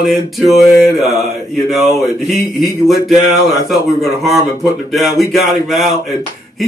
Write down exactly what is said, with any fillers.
into it, uh, you know, and he, he went down. I thought we were going to harm him, putting him down. We got him out, and